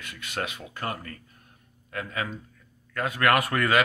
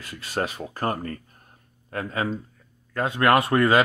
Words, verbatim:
successful company. And, and guys, to be honest with you, that